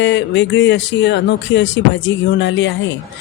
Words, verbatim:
वेगळी अशी अनोखी अशी भाजी घेऊन आली आहे.